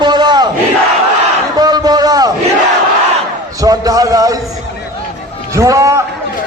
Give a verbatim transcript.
বৰা বিমল বৰা শ্ৰদ্ধা ৰাইজ যোৱা